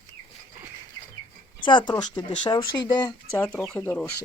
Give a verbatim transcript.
Ця трошки дешевше йде, ця трохи дорожче.